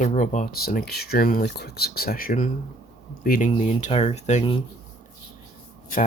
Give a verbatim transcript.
the robots in extremely quick succession, beating the entire thing